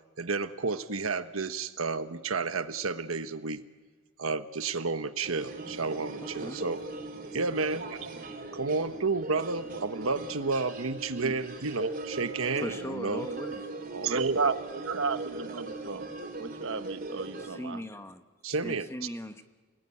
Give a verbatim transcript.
And then, of course, we have this, uh, we try to have it seven days a week, uh, the Shalom and Chill, Shalom and Chill. So, yeah, man, come on through, brother. I would love to uh, meet you here and, you know, shake hands. For sure. You know. What tribe, what tribe is the brother from? What tribe is uh, you from? Simeon. Simeon. Simeon.